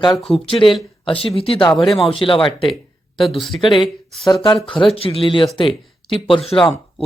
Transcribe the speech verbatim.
सरकार खूप चिडेल अशी भीती दाभाडे मावशीला वाटते, तर दुसरीकडे सरकार खरंच चिडलेली असते. ती परशुराम